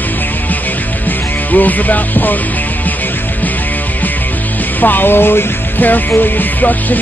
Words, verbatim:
Rules about punk. Follow carefully instructions.